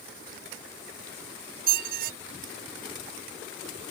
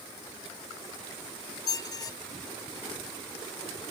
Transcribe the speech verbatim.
(no speech)